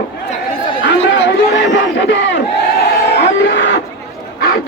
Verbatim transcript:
আমরা ওজনের বংশধর, আমরা